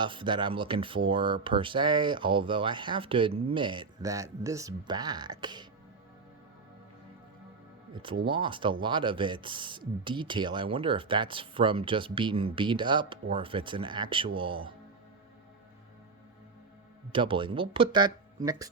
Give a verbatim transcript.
that I'm looking for per se, although I have to admit that this back, it's lost a lot of its detail. I wonder if that's from just being beat up or if it's an actual doubling. We'll put that next